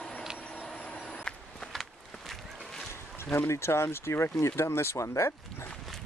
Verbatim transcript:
How many times do you reckon you've done this one, Dad?